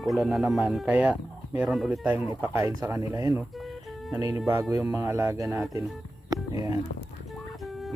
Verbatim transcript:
ulan na naman, kaya meron ulit tayong ipakain sa kanila. Ayan, oh. Naninibago yung mga alaga natin. Ayan.